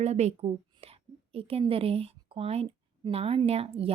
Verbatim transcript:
ಕೊಳ್ಳಬೇಕು. ಏಕೆಂದರೆ ಕಾಯಿನ್ ನಾಣ್ಯ